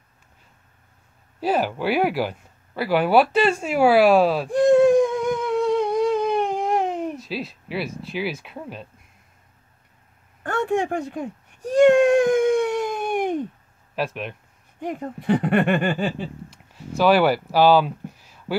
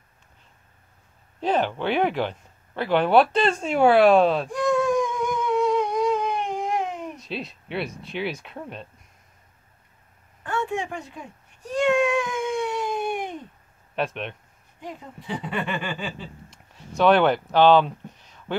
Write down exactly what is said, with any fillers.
Yeah, where are you going? We're going to Walt Disney World! Yay! Sheesh, you're as cheery as Kermit. Oh, to that person going, yay! That's better. There you go. So anyway, um...